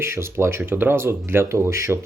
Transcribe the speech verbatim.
що сплачують одразу для того, щоб